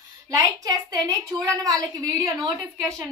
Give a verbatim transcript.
like చేస్తేనే చూడని వాళ్ళకి వీడియో నోటిఫికేషన్